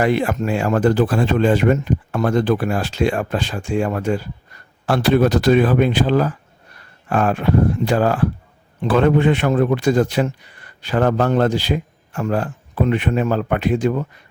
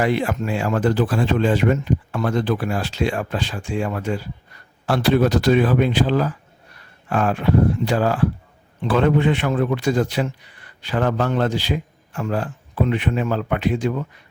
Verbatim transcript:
তাই আপনি আমাদের দোকানে চলে আসবেন। আমাদের দোকানে আসলে আপনার সাথে আমাদের আন্তরিকতা তৈরি হবে ইনশাল্লাহ। আর যারা ঘরে বসে সংগ্রহ করতে যাচ্ছেন, সারা বাংলাদেশে আমরা কন্ডিশনে মাল পাঠিয়ে দেব।